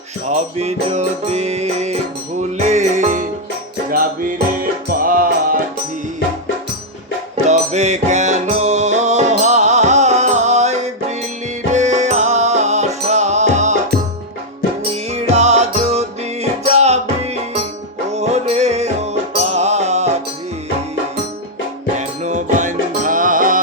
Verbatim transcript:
সবই যদি ভুলে যাবি রে পাখি, তবে কেন হায় দিলি রে আশা? উইড়া যদি যাবি ওরে ও পাখি, কেন বান্ধা